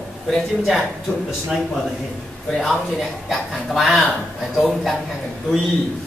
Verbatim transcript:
Vậy chim cha took the snake by the head. Vậy ông thì nè cắt hàng cá ba, tôm cắt hàng tùy.